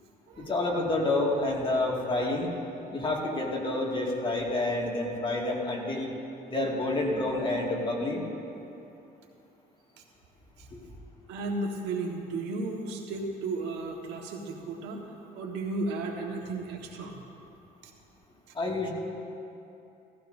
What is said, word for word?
It's all about the dough and the frying. You have to get the dough just right and then fry them until they are golden brown and bubbly. And the filling, do you stick to a classic ricotta or do you add anything extra? I usually